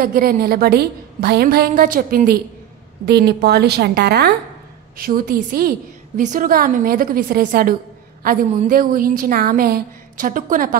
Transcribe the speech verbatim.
దగ్గరే నిలబడి భయం భయంగా చెప్పింది. దీన్ని పాలిష్ అంటారా? షూ తీసి విసురుగా ఆమె మీదకు విసిరేశాడు. అది ముందే ఊహించిన ఆమె చటుక్కున